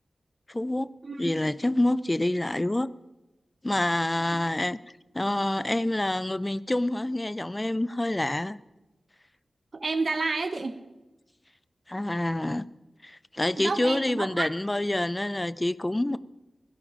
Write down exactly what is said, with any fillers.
Phú Quốc vì là chắc mốt chị đi lại quá. Mà ờ, em là người miền Trung hả? Nghe giọng em hơi lạ. Em Gia Lai á chị. À, tại chị Gốc chưa em đi cũng Bình gốc Định Bắc. bao giờ nên là chị cũng